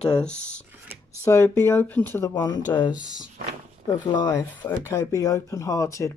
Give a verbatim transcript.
wonders. So be open to the wonders of life, okay? Be open-hearted.